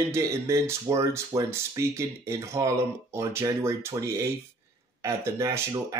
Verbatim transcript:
didn't mince words when speaking in Harlem on January twenty-eighth at the National